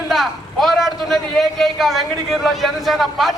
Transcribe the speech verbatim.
పోరాడుతున్నది ఏకైక వెంకటగిరిలో జనసేన పార్టీ.